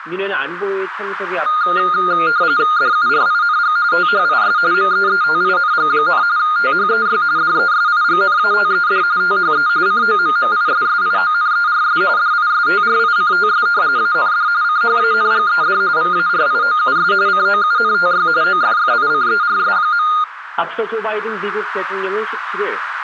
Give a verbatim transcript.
미네는 안보의 참석에 앞서낸 성명에서 이같이 밝히며 러시아가 전례 없는 병력 전개와 냉전식 무기로 유럽 평화 질서의 근본 원칙을 흔들고 있다고 지적했습니다. 이어 외교의 지속을 촉구하면서 평화를 향한 작은 걸음일지라도 전쟁을 향한 큰 걸음보다는 낫다고 강조했습니다. 앞서 조 바이든 미국 대통령은 십칠일